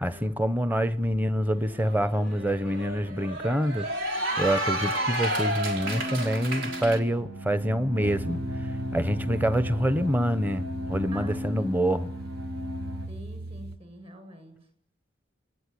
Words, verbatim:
Assim como nós meninos observávamos as meninas brincando, eu acredito que vocês meninas também fariam, faziam o mesmo. A gente brincava de rolimã, né? Rolimã descendo o morro.